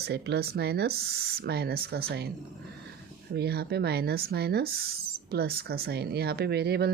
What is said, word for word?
से plus minus minus का sign, अब यहाँ पे माइनस माइनस प्लस का साइन। यहाँ पे वेरिएबल